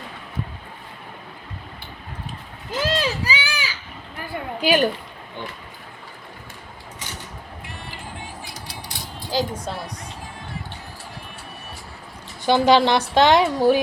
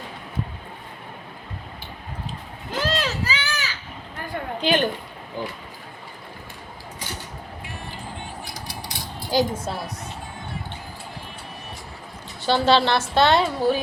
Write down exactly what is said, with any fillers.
কি হলো এই দু চামচ সন্ধ্যার নাস্তায় মুড়ি